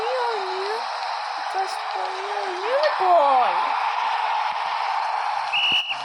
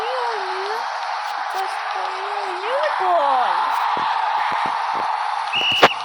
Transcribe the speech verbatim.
İyi oynuyor. Başka iyi oynuyor ve gol.